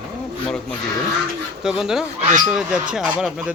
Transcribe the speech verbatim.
মরক মুরগিগুলো। তো বন্ধুরা রেস্টুরেন্টে যাচ্ছে, আবার আপনাদের